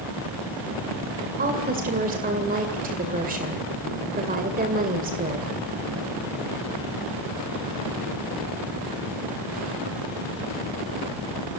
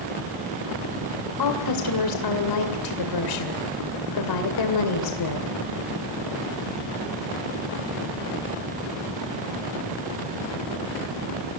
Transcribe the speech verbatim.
All customers are alike to the grocer, provided their money is good.